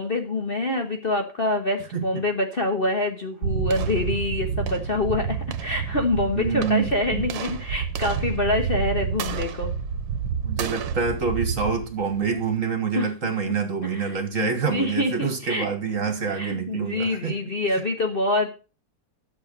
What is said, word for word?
बॉम्बे घूमे हैं, अभी तो आपका वेस्ट बॉम्बे बचा हुआ है, जुहू, अंधेरी ये सब बचा हुआ है। बॉम्बे छोटा शहर नहीं है, काफी बड़ा शहर है घूमने को। मुझे लगता है तो अभी साउथ बॉम्बे ही घूमने में मुझे लगता है महीना दो महीना लग जाएगा मुझे, फिर जी उसके बाद ही यहाँ से आगे निकलूंगा। जी जी जी, अभी तो बहुत